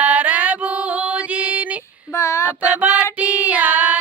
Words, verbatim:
प्रभु जी बाप बाटिया